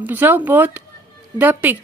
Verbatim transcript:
Observe both the pictures.